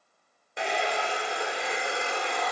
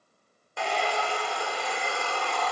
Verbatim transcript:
(no speech)